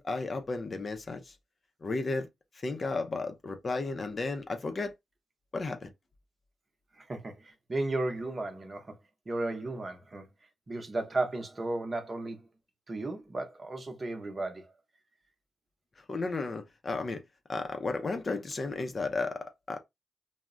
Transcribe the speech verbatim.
I open the message, read it, think about replying, and then I forget what happened. Then you're human, you know. You're a human. huh? Because that happens to not only to you, but also to everybody. Oh, no, no, no. no. Uh, I mean, uh, what, what I'm trying to say is that uh, uh,